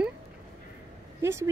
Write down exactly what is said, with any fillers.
Yes, we